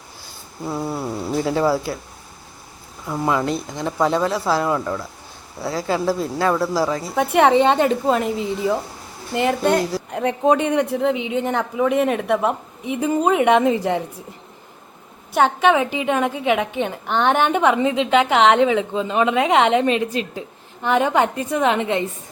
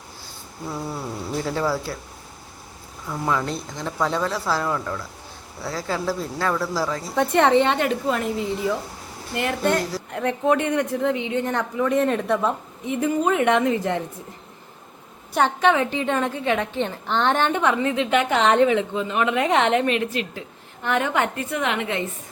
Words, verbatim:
വീടിൻ്റെ വാതിക്കൽ മണി, അങ്ങനെ പല പല സാധനങ്ങളുണ്ട് അവിടെ. അതൊക്കെ കണ്ട് പിന്നെ അവിടെ നിന്ന് ഇറങ്ങി. പക്ഷെ അറിയാതെ എടുക്കുവാണ് ഈ വീഡിയോ. നേരത്തെ റെക്കോർഡ് ചെയ്ത് വെച്ചിരുന്ന വീഡിയോ ഞാൻ അപ്ലോഡ് ചെയ്യാൻ എടുത്തപ്പം ഇതും കൂടി ഇടാമെന്ന് വിചാരിച്ച്. ചക്ക വെട്ടിയിട്ട് കണക്ക് കിടക്കുകയാണ്. ആരാണ്ട് പറഞ്ഞിട്ടാ കാല് വെളുക്കുമെന്ന്. ഉടനെ കാലേ മേടിച്ചിട്ട് ആരോ പറ്റിച്ചതാണ് ഗൈസ്.